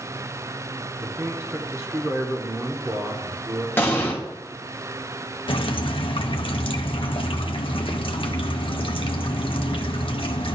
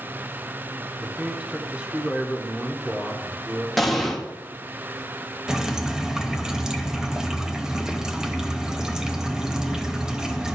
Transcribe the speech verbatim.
The Phoenix took the screwdriver and one claw, drew it.